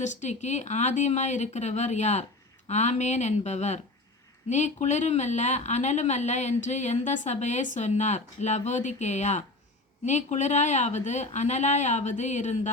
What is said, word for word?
சிருஷ்டிக்கு ஆதியமாய் இருக்கிறவர் யார்? ஆமேன் என்பவர். நீ குளிருமல்ல அனலுமல்ல என்று எந்த சபையை சொன்னார்? லவோதிகேயா. நீ குளிராயாவது அனலாயாவது இருந்தால்